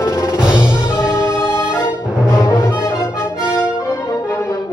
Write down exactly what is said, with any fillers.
(no speech)